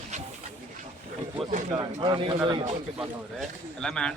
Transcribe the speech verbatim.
எல்லாமே